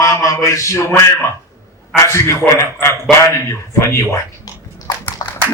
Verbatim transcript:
mama ambaye sio mwema asingekuwa akubali ndio kufanyia watu.